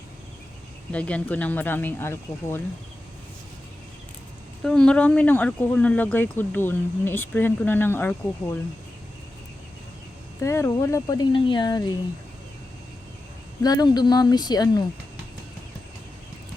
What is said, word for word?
Lagyan ko ng maraming alcohol. Pero marami ng alcohol na lagay ko dun. Ni-sprayhan ko na ng alcohol. Pero wala pa ding nangyari. Lalong dumami si ano.